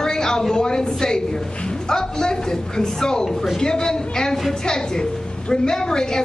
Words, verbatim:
Our Lord and Savior, uplifted, consoled, forgiven, and protected, remembering